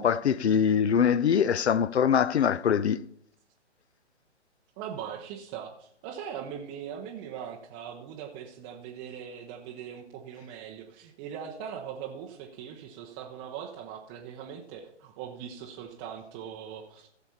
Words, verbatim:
Partiti lunedì e siamo tornati mercoledì. Vabbè, ci sta. Ma sai, a me, mi, a me mi manca Budapest da vedere, da vedere un pochino meglio. In realtà la cosa buffa è che io ci sono stato una volta, ma praticamente ho visto soltanto